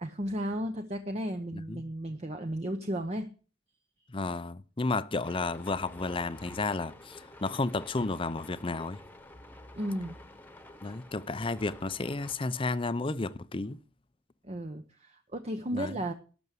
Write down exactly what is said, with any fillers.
À không sao, thật ra cái này là mình Đấy. mình mình phải gọi là mình yêu trường ấy. Ờ, nhưng mà kiểu là vừa học vừa làm thành ra là nó không tập trung được vào một việc nào ấy. Ừ. Đấy, kiểu cả hai việc nó sẽ san san ra mỗi việc một tí. Ừ. Ủa thì không biết Đấy. là